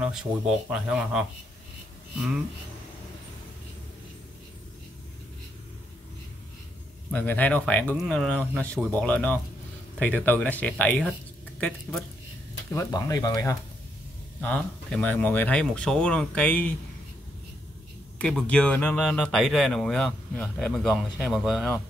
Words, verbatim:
nó sùi bột này không không ừ. Mọi người thấy nó phản ứng nó, nó, nó sùi bọt lên không? Thì từ từ nó sẽ tẩy hết cái, cái vết cái vết bẩn đi mọi người ha. Đó, thì mà mọi người thấy một số cái cái bực dơ nó nó, nó tẩy ra nè mọi người không? Để mình gần xem mọi người thấy không?